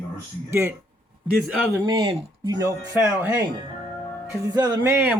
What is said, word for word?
that this other man, you know, found hanging. Because this other man